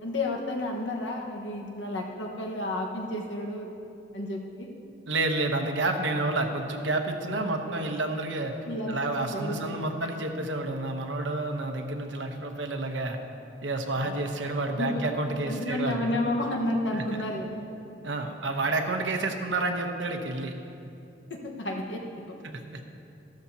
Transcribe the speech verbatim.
అంటే ఎవరితోనా అన్నారా? అది నా లెక్కపల్ ఆపించేసాడు అని చెప్పి? లేదు లేదు. అంత గ్యాప్ నేనివ్వలా. కొంచెం గ్యాప్ ఇచ్చినా మొత్తం ఈళ్ళందరికి ఇలా వీళ్ళందరికి సందు సందు చెప్పేసారు. మొత్తానికి చెప్పేసేవాడు. నా మనవడు నా దగ్గర నుంచి లక్ష రూపాయలు ఇలాగా ఇగ స్వాహా చేసేసాడు. వాడి బ్యాంక్ అకౌంట్‌కేసేసాడు అని. ఎవరినేమో అన్నట్టు అనుకున్నారేమో. ఆ! వాడి అకౌంట్‌కేసేసుకున్నారని చెప్తాడు ఇకెళ్ళి. అయ్యయ్యో!